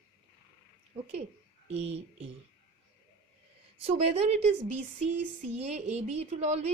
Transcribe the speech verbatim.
Okay, A A. So whether it is B C, C A, A B, it will always